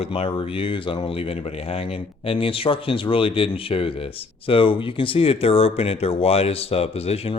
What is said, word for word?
with my reviews. I don't want to leave anybody hanging. And the instructions really didn't show this. So you can see that they're open at their widest uh, position